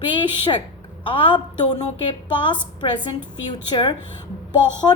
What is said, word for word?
बेशक आप दोनों के पास्ट प्रेजेंट फ्यूचर बहुत